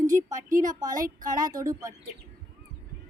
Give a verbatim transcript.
பட்டினப்பாலை கடாத்தொடு பட்டு.